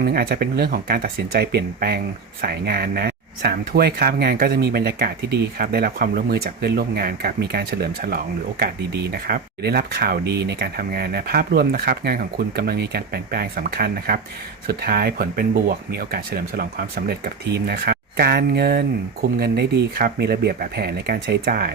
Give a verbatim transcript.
หนึ่งอาจจะเป็นเรื่องของการตัดสินใจเปลี่ยนแปลงสายงานนะสามถ้วยครับงานก็จะมีบรรยากาศที่ดีครับได้รับความร่วมมือจากเพื่อนร่วมงานครับมีการเฉลิมฉลองหรือโอกาสดีๆนะครับได้รับข่าวดีในการทำงานนะภาพรวมนะครับงานของคุณกำลังมีการเปลี่ยนแปลงสำคัญนะครับสุดท้ายผลเป็นบวกมีโอกาสเฉลิมฉลองความสำเร็จกับทีมนะครับการเงินคุมเงินได้ดีครับมีระเบียบแบบแผนในการใช้จ่าย